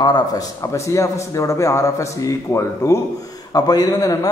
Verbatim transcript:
R of S. அப்ப C of S divided by R of S equal to, அப்ப இது வந்து என்னன்னா